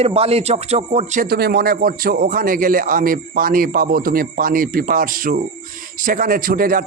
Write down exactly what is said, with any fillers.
বালি চকচক করছে, তুমি মনে করছো ওখানে গেলে আমি পানি পাবো, তুমি পানি পিপাসু, সেখানে ছুটে যাচ্ছে।